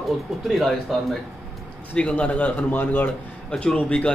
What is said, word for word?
उत्तरी राजस्थान में श्रीगंगानगर, हनुमानगढ़, चुरू, बीकानेर